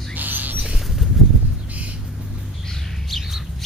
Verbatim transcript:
(no speech)